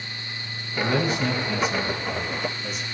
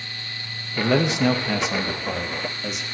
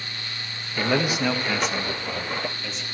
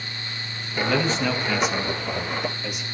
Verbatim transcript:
The little snow pants on the park, as